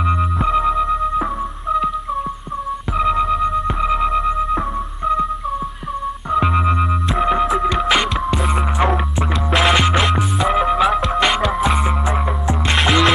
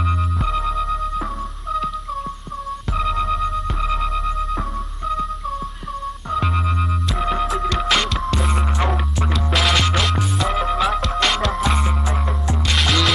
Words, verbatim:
(no speech)